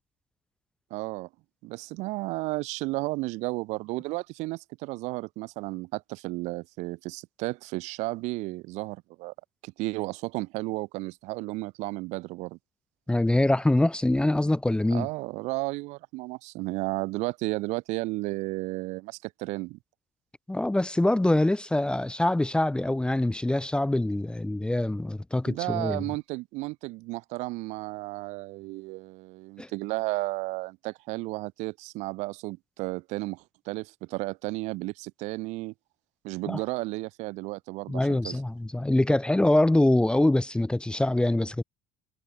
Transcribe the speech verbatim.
اه بس مش اللي هو مش جو برضه. ودلوقتي في ناس كتيرة ظهرت مثلا حتى في ال... في في الستات في الشعبي ظهر كتير، واصواتهم حلوة، وكانوا يستحقوا ان هم يطلعوا من بدري برضه. يعني هي رحمة محسن يعني قصدك ولا مين؟ اه رأي ورحمة محسن، هي دلوقتي هي دلوقتي هي اللي ماسكة الترند. اه بس برضه هي لسه شعبي شعبي قوي يعني، مش اللي هي الشعب ال- اللي هي ارتقت ده شوية يعني. منتج منتج محترم، آه، ي- ينتج لها إنتاج حلو، هتسمع بقى صوت تاني مختلف بطريقة تانية بلبس تاني، مش صح. بالجراءة اللي هي فيها دلوقتي برضه عشان ايوه صح تظهر. صح، اللي كانت حلوة برضه قوي بس ما كانتش شعبي يعني، بس كانت